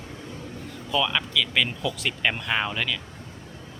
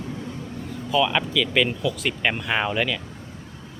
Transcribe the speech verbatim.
พออัปเกรดเป็นหกสิบแอมป์ฮาวแล้วเนี่ย